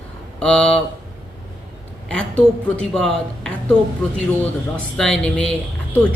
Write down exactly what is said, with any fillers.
এত প্রতিবাদ, এত প্রতিরোধ, রাস্তায় নেমে এত